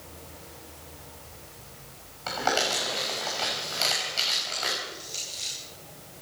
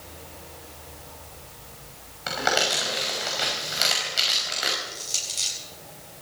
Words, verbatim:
(no speech)